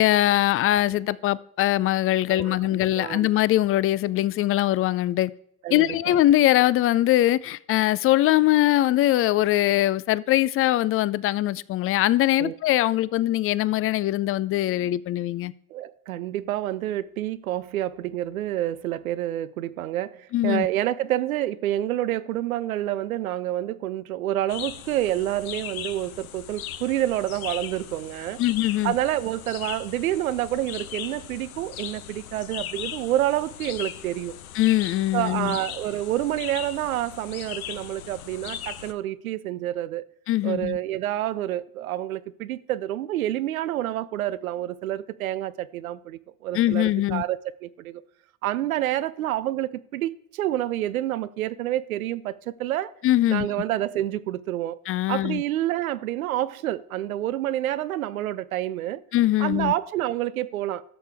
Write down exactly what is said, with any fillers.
அ அ சித்தப்பா அ மகள்கள், மகன்கள் அந்த மாரி உங்களுடைய சிப்லிங்ஸ் இவங்கலாம் வருவாங்கன்ட்டு. இதுலயே கண்டிப்பா. வந்து யாராவது வந்து அ சொல்லாம வந்து ஒரு சர்ப்ரைஸா வந்து வந்துட்டாங்கன்னு வச்சுக்கோங்களேன். அந்த ம். நேரத்துல அவங்களுக்கு வந்து நீங்க என்ன மாரியான விருந்த வந்து ரெடி பண்ணுவீங்க? கண்டிப்பா வந்து டீ, காஃபி அப்படிங்கிறது சில பேரு குடிப்பாங்க. அ ம்ஹ்ம். எனக்கு தெரிஞ்சு இப்ப எங்களுடைய குடும்பங்கள்ல வந்து நாங்க வந்து கொஞ்சம் ஓரளவுக்கு எல்லாருமே வந்து ஒருத்தருக்கு ஒருத்தர் புரிதலோட தான் வளர்ந்துருக்கோங்க. ம்ஹ்ஹ்ம். அதனால ஒருத்தர் வ திடீர்னு வந்தா கூட இவருக்கு என்ன பிடிக்கும், என்ன பிடிக்காது அப்படிங்கிறது ஓரளவுக்கு எங்களுக்கு தெரியும். ம், அ ம், ஆ ம். ஒரு 1 மணி நேரம் தான் சமயம் இருக்கு நம்மளுக்கு அப்டின்னா, டக்குனு ஒரு இட்லிய செஞ்சர்றது. ஒரு ம்ஹ்ஹ்ம். ஏதாவது ஒரு அவங்களுக்கு பிடித்தது ரொம்ப எளிமையான உணவா கூட இருக்கலாம். ஒரு சிலருக்கு தேங்காய் சட்னி தான் பிடிக்கும். ஒரு சிலருக்கு ம்ஹ்ஹ்ம். கார சட்னி பிடிக்கும். அந்த நேரத்துல அவங்களுக்கு பிடிச்ச உணவு எதுன்னு நமக்கு ஏற்கனவே தெரியும் பட்சத்துல, நாங்க ம்ஹ்ஹ்ம். வந்து அத செஞ்சு குடுத்துருவோம். ஆ. அப்படி இல்ல அப்படின்னா ஆப்ஷனல். அந்த ஒரு மணி நேரம் தான் நம்மளோட டைமு. அந்த ம்ஹ்ஹ்ம். ஆப்ஷன் அவங்களுக்கே போலாம்.